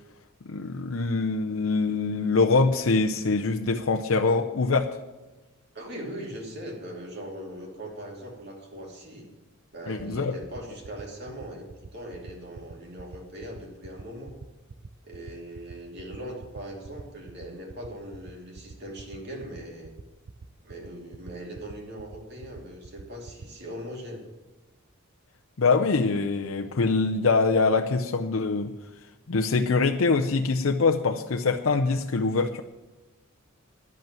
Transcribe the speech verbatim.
L'Europe, c'est, c'est juste des frontières ouvertes. Ah oui, oui, oui, je sais. Ben, genre, euh, comme par exemple la Croatie, ben, elle n'y était Exact. pas jusqu'à récemment et pourtant elle est dans l'Union européenne depuis un moment. Et l'Irlande, par exemple, elle, elle n'est pas dans le, le système Schengen, mais, mais, euh, mais elle est dans l'Union européenne. Euh, C'est pas si, si homogène. Ben oui, et puis il y a, il y a la question de, de sécurité aussi qui se pose parce que certains disent que l'ouverture